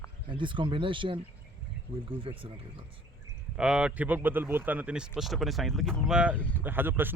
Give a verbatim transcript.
and this combination will give excellent results. ठिबकबद्दल बोलताना त्यांनी स्पष्टपणे सांगितलं की बाबा हा जो प्रश्न